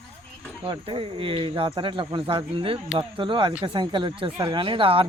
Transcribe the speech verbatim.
కాబట్టి ఈ జాతర ఇట్లా కొనసాగుతుంది. భక్తులు అధిక సంఖ్యలో వచ్చేస్తారు కానీ